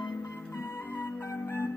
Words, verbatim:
(no speech)